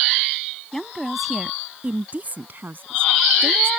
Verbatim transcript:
Young girls here, in decent houses, don't